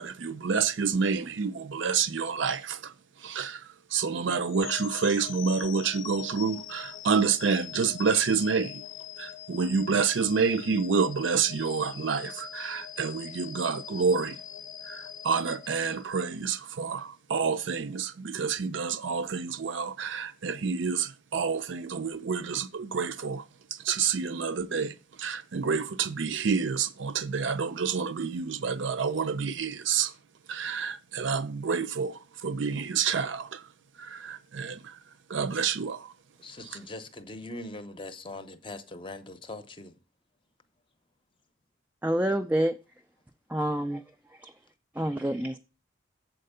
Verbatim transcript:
If you bless his name, he will bless your life. So no matter what you face, no matter what you go through, understand, just bless his name. When you bless his name, he will bless your life. And we give God glory, honor, and praise for all things, because he does all things well, and he is all things. And we're just grateful to see another day, and grateful to be his on today. I don't just want to be used by God. I want to be his. And I'm grateful for being his child. And God bless you all. Sister Jessica, do you remember that song that Pastor Randall taught you? A little bit. Um, oh goodness.